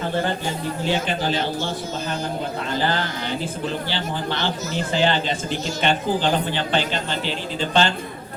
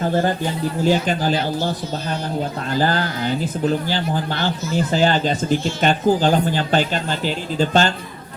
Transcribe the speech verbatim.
Hadirat yang dimuliakan oleh Allah Subhanahu wa Ta'ala. Nah, ini sebelumnya mohon maaf, ini saya agak sedikit kaku kalau menyampaikan materi di depan